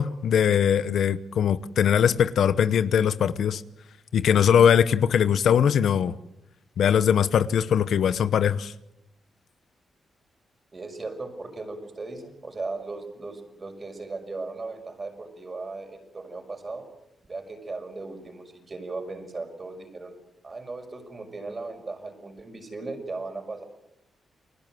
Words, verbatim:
de, de como tener al espectador pendiente de los partidos y que no solo vea el equipo que le gusta a uno, sino vea los demás partidos por lo que igual son parejos. Y es cierto porque es lo que usted dice, o sea, los, los, los que se gan- llevaron la ventaja deportiva en el torneo pasado, vea que quedaron de últimos y quién iba a pensar, todos dijeron, ay no, estos como tienen la ventaja, el punto invisible, ya van a pasar.